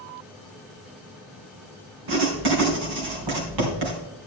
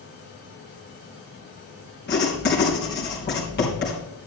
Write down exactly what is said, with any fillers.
(no speech)